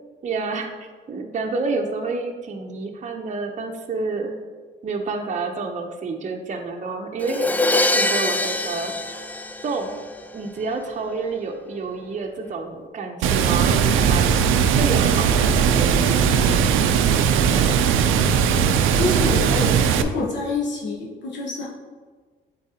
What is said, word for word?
呀，讲真的，有时候会挺遗憾的，但是没有办法，这种东西就这样了咯。因为其实我觉得，这种你只要超越友友谊的这种感情哦，会有好的结局。为什么还有如果在一起不就是